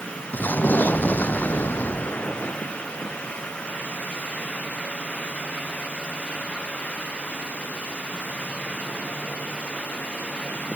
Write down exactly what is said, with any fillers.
(no speech)